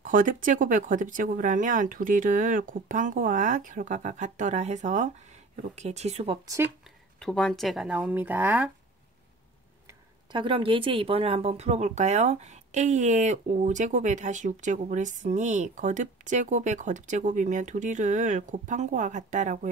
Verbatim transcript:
거듭제곱에 거듭제곱을 하면 둘이를 곱한 거와 결과가 같더라 해서 이렇게 지수법칙 두 번째가 나옵니다. 자, 그럼 예제 이 번을 한번 풀어볼까요? A의 오제곱에 다시 육제곱을 했으니 거듭제곱에 거듭제곱이면 둘이를 곱한 거와 같다라고